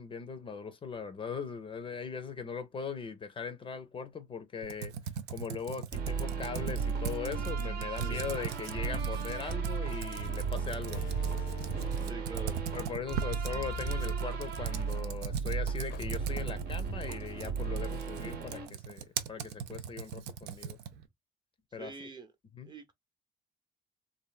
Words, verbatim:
bien desmadroso, la verdad. Hay veces que no lo puedo ni dejar entrar al cuarto porque como luego aquí tengo cables y todo eso, me, me da miedo de que llegue a morder algo y le pase algo. Sí, claro. Por eso sobre todo lo tengo en el cuarto cuando estoy así de que yo estoy en la cama y ya pues lo dejo subir para que se, para que se acueste yo un rato conmigo. Pero sí, así. Uh-huh. Y